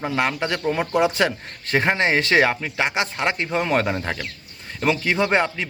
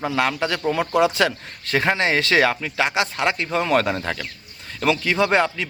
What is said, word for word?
আপনার নামটা যে প্রমোট করাচ্ছেন সেখানে এসে আপনি টাকা ছাড়া কীভাবে ময়দানে থাকেন এবং কিভাবে আপনি